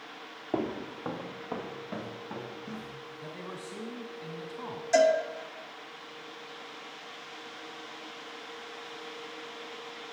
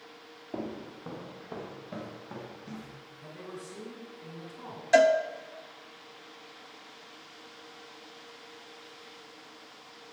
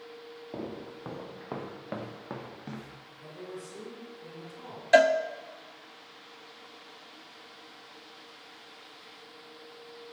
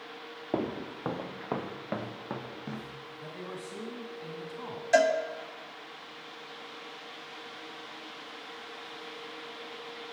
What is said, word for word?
that they were seen in the tomb.